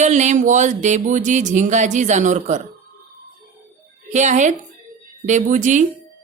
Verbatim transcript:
Real name was Debuji झिंगाजी Janorkar. हे आहेत डेबूजी